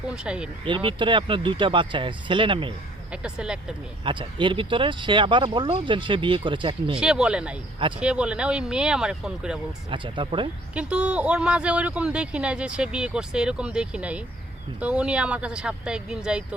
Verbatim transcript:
কোন শাহিন? এর ভিতরে আপনার দুইটা বাচ্চা আছে, ছেলে না মেয়ে? একটা ছেলে একটা মেয়ে। আচ্ছা, এর ভিতরে সে আবার বললো যে সে বিয়ে করেছে এক মেয়ে। সে বলে নাই। আচ্ছা, সে বলে না, ওই মেয়ে আমারে ফোন করে বলছে। আচ্ছা, তারপরে? কিন্তু ওর মাঝে ওইরকম দেখি নাই যে সে বিয়ে করছে, এরকম দেখি নাই। তো উনি আমার কাছে সপ্তাহে একদিন যাইতো।